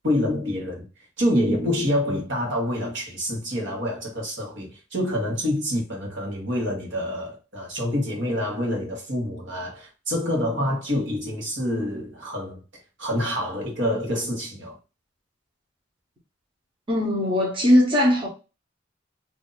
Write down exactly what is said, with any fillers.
为了别人，就也也不需要伟大到为了全世界啦，为了这个社会，就可能最基本的，可能你为了你的呃兄弟姐妹啦，为了你的父母啦，这个的话就已经是很很好的一个一个事情哦。嗯，我其实赞同。